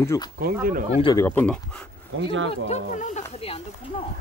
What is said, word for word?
공주. 공주는. 공주 어디 가봤노? 공주하고.